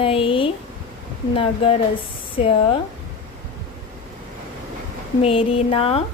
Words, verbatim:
नगरस्य मेरीना